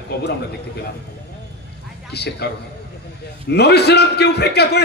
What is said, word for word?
কবর আমরা দেখতে পেলাম কিসের কারণে? নবী সাল্লাল্লাহু আলাইহি ওয়াসাল্লামকে উপেক্ষা করে